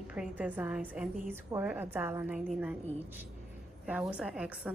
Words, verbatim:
Pretty designs, and these were a dollar ninety-nine each. That was an excellent